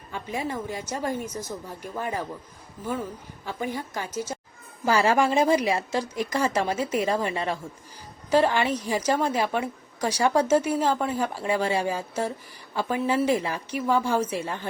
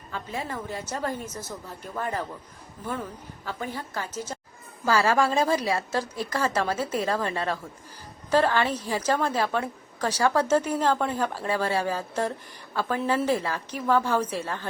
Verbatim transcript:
आपल्या नवऱ्याच्या बहिणीचं सौभाग्य वाढावं म्हणून आपण ह्या काचेच्या बारा बांगड्या भरल्या तर एका हातामध्ये तेरा भरणार आहोत. तर आणि ह्याच्यामध्ये आपण कशा पद्धतीने आपण ह्या बांगड्या भराव्यात तर आपण नंदेला किंवा भावजेला